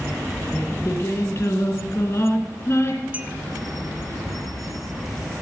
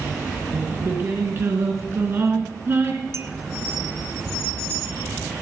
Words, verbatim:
Begin to look a lot like